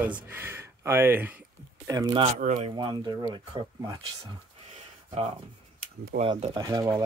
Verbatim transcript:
because I am not really one to really cook much, so um, I'm glad that I have all that.